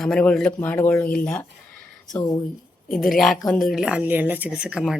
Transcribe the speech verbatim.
ಮನೆಗಳು ಇಡ್ಲಿಕ್ಕೆ ಮಾಡೋಗಳು ಇಲ್ಲ. ಸೊ ಇದ್ರ ಯಾಕೊಂದು ಇಲ್ಲ ಅಲ್ಲಿ ಎಲ್ಲ ಸಿಗಸಕ ಮಾಡಿ